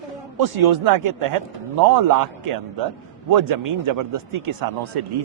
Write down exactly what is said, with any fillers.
उस योजना के तहत नौ लाख के अंदर वो जमीन जबरदस्ती किसानों से ली